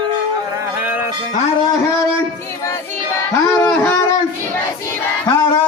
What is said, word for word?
Hara Hara Hara Hara Hara